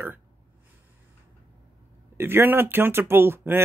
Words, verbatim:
If you're not comfortable,